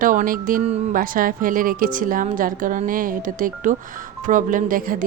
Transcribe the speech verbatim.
অনেক দিন বাসায় ফেলে রেখেছিলাম, যার কারণে এটাতে একটু প্রবলেম দেখা